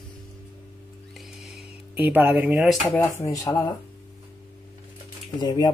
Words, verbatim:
Y para terminar esta pedazo de ensalada le voy a